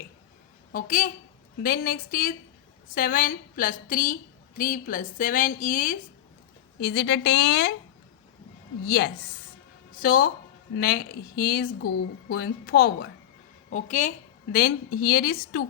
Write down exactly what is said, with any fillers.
Okay, then next is seven plus three. three plus seven is, is it a ten? Yes. So he is go, going forward. Okay, then here is two.